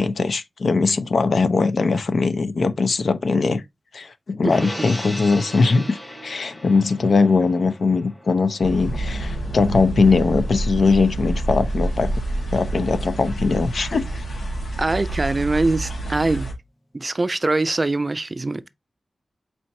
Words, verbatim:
Então, eu me sinto uma vergonha da minha família e eu preciso aprender. Mas tem coisas assim. Eu me sinto vergonha da minha família, porque eu não sei trocar um pneu. Eu preciso urgentemente falar pro meu pai pra eu aprender a trocar um pneu. Ai, cara, mas. Ai, desconstrói isso aí o machismo.